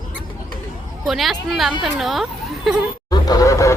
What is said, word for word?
కొనేస్తుంది అంతను.